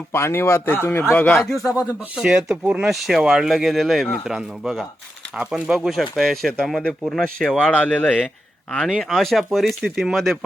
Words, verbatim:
पाणी वाहते तुम्ही बघा, शेत पूर्ण शेवाळलं गेलेलं आहे मित्रांनो. बघा आपण बघू शकता या शेतामध्ये पूर्ण शेवाळ आलेलं आहे आणि अशा परिस्थितीमध्ये